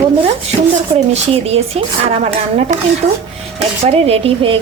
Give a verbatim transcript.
বন্ধুরা সুন্দর করে মিশিয়ে দিয়েছি আর আমার রান্নাটা কিন্তু একবারে রেডি হয়ে